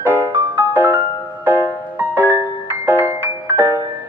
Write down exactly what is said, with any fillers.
(no speech)